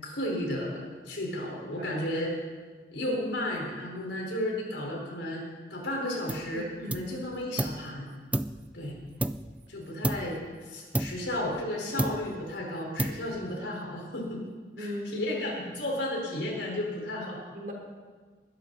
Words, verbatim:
刻意的去搞，我感觉又慢，然后呢，就是你搞了可能搞半个小时，可能就那么一小盘，对，就不太时效，这个效率不太高，时效性不太好，体验感，做饭的体验感就不太好。